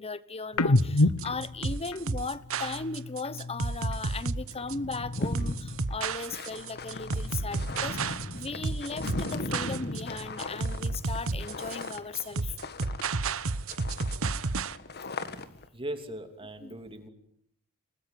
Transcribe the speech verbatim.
dirty or not, or even what time it was, or uh, and we come back home always felt like a little sad because we left the freedom behind and we start enjoying ourselves. Yes, uh, and do you remember?